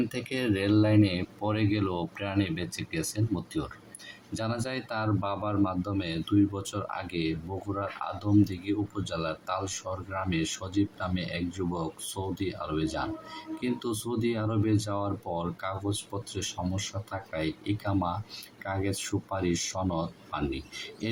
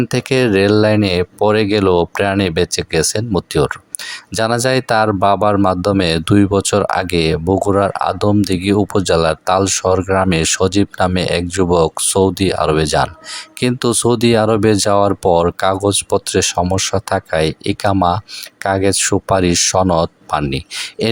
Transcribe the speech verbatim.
থেকে রেল লাইনে পড়ে গেলেও প্রাণে বেঁচে গেছেন মতিউর। জানা যায় তার বাবার মাধ্যমে দুই বছর আগে বগুড়ার আদমদীঘি উপজেলার তালশহর গ্রামে সজীব নামে এক যুবক সৌদি আরবে যান, কিন্তু সৌদি আরবে যাওয়ার পর কাগজপত্রে সমস্যা থাকায় ইকামা, কাগজ সুপারিশ, সনদ পাননি।